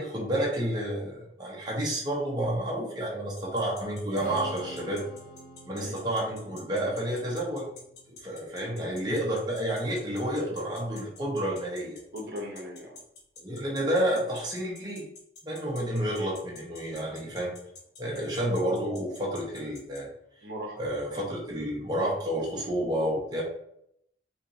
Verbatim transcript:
خد بالك ال- الحديث برضه بقى معروف، يعني من استطاع منكم يا معشر الشباب، من استطاع منكم الباءة فليتزوج. ف- فاهم يعني اللي يقدر بقى، يعني ايه اللي هو يقدر عنده القدرة المالية، قدرة المالية. لان ده تحصيل ليه، منه من انه يغلط، من انه يعني فاهم. آه، شاب برضه فترة ال- مراهقة. آه، فترة المراهقة والخصوبة وبتاع،